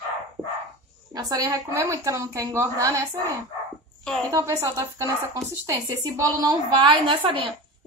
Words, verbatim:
A Sarinha vai comer muito, porque ela não quer engordar, né, Sarinha? É. Então, pessoal, tá ficando essa consistência. Esse bolo não vai, né, Sarinha?